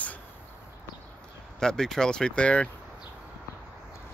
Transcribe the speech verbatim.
That big trellis right there,